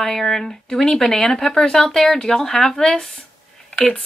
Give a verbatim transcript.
iron. Do any banana peppers out there? Do y'all have this? It's